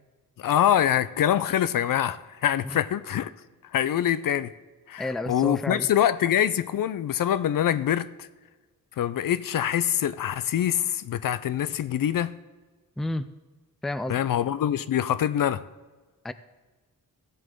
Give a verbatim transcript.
اه يعني الكلام خلص يا جماعة يعني فاهم. هيقول ايه تاني؟ اي لا بس هو وفي نفس فعلا. الوقت جايز يكون بسبب ان انا كبرت، فمبقتش احس الاحاسيس بتاعت الناس الجديدة. امم فاهم قصدي. فاهم، هو برضه مش بيخاطبني انا.